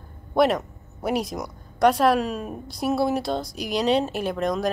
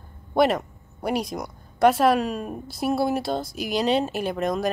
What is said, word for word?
Bueno, buenísimo. Pasan cinco minutos y vienen y le preguntan